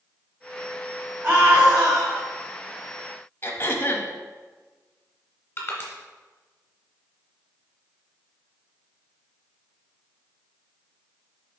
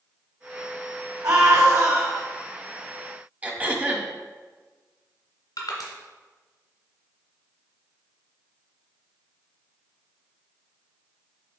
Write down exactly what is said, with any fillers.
Ah!